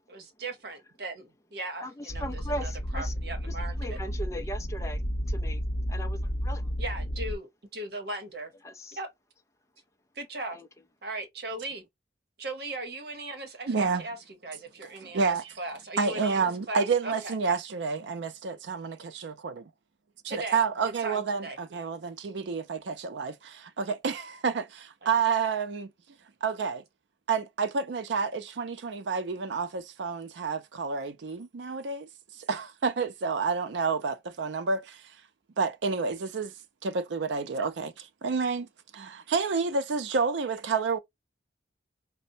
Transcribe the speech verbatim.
It was different than, yeah, that was you know, from there's Chris. another property Chris, on the Chris market. Chris mentioned it yesterday to me, and I was like, really? Yeah, do do the lender. Yes. Yep. Good job. Thank you. All right, Jolie. Jolie, are you in Anna's? I forgot yeah. to ask you guys if you're in Anna's yeah. class. Are you I in am. Anna's class? I didn't okay. listen yesterday. I missed it, so I'm going to catch the recording. Today. Oh, okay. Well then, today. okay. Well then, T B D if I catch it live. Okay. um, okay. And I put in the chat. It's twenty twenty-five. Even office phones have caller I D nowadays. So, so I don't know about the phone number. But anyways, this is typically what I do. Okay. Ring ring. Hey Lee, this is Jolie with Keller